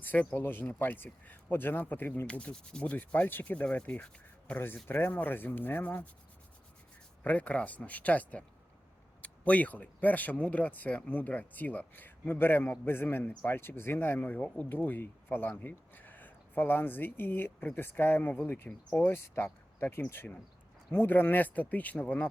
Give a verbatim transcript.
це положення пальців. Отже, нам потрібні будуть пальчики, давайте їх розітремо, розімнемо. Прекрасно. Щастя. Поїхали. Перша мудра – це мудра ціла. Ми беремо безіменний пальчик, згинаємо його у другій фалангі, фаланзі і притискаємо великим. Ось так, таким чином. Мудра не статична, вона